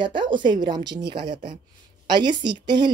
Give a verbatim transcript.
जाता है उसे विराम चिन्ह कहा जाता है। आइए सीखते हैं